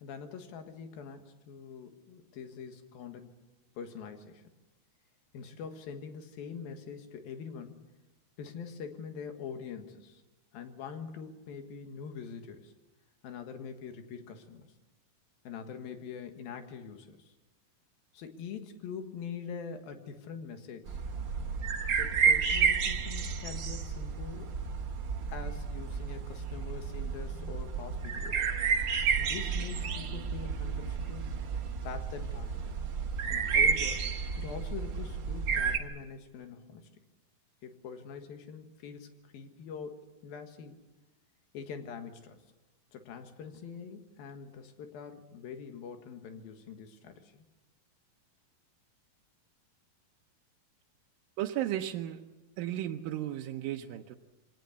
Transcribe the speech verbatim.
And another strategy connects to this is content personalization. Instead of sending the same message to everyone, business segment their audiences. And one group may be new visitors, another may be repeat customers, another may be uh, inactive users. So each group need a, a different message. So personalization can be as simple as using a customer's interest or past videos. This makes people feel understood rather than targeted. And however, it also requires good data management and honesty. If personalization feels creepy or invasive, it can damage trust. So transparency and respect are very important when using this strategy. Personalization really improves engagement too.